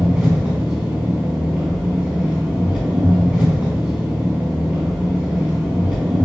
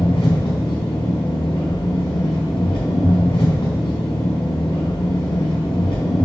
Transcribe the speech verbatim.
(no speech)